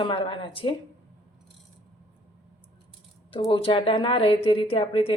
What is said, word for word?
સમારવાના છે. તો બહુ જાડા ના રહે તે રીતે આપણે